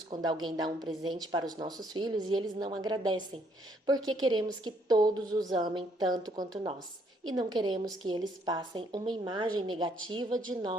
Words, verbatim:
quando alguém dá um presente para os nossos filhos e eles não agradecem, porque queremos que todos os amem tanto quanto nós e não queremos que eles passem uma imagem negativa de nós